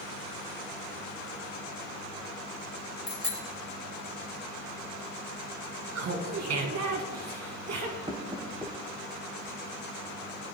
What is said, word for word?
Oh, yeah, that, that